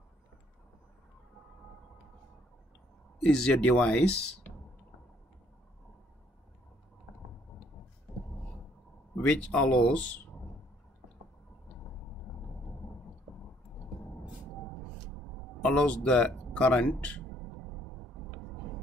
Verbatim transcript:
is your device which allows allows the current